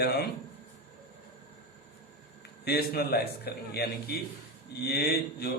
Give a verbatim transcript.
हम रेशनलाइज करेंगे, यानी कि ये जो